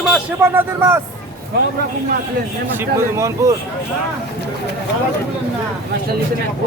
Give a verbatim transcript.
মাছ শিবপুর নদীর মাছ সব রকম মাছ মোহনপুর